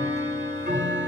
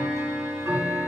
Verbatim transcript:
(no speech)